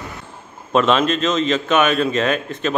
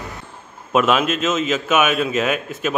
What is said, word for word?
प्रधान जी, जो यज्ञ का आयोजन किया है इसके